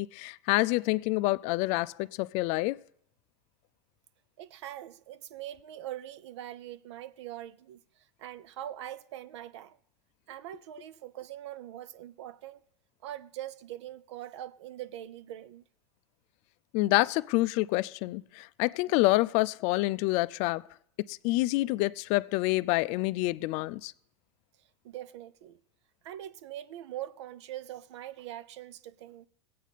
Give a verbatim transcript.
has you thinking about other aspects of your life? It has. It's made me a re-evaluate my priorities and how I spend my time. Am I truly focusing on what's important or just getting caught up in the daily grind? Mm, That's a crucial question. I think a lot of us fall into that trap. It's easy to get swept away by immediate demands. Definitely. And it's made me more conscious of my reactions to things.